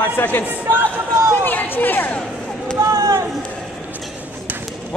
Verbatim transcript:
Five seconds. Give me a cheer. Come on.